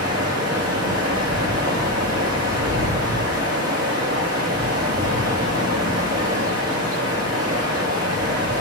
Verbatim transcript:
(no speech)